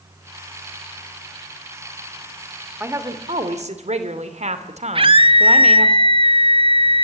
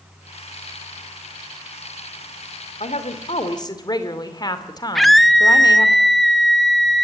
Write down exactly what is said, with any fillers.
My husband always sits regularly half the time, but I may have